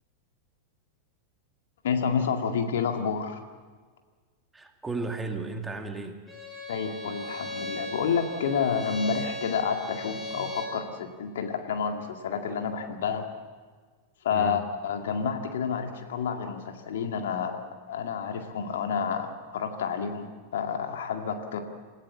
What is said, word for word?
مسا مسا صديقي، ايه الاخبار؟ كله حلو، انت عامل ايه؟ زي الفل الحمد لله. بقول لك كده، انا امبارح كده قعدت اشوف او افكر في سلسله الافلام والمسلسلات اللي انا بحبها، امم فجمعت كده ما عرفتش اطلع غير مسلسلين انا انا عارفهم او انا اتفرجت عليهم، فحابب اقترح.